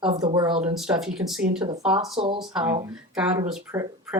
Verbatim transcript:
of the world and stuff. You can see into the fossils, how mm-hmm. God was pre-